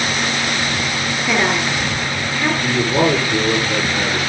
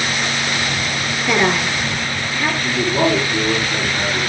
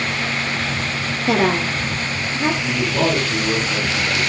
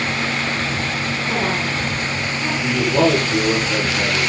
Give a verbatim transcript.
Ta-da! How beautiful.